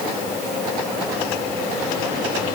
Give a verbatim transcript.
(no speech)